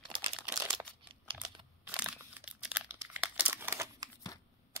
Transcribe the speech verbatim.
(no speech)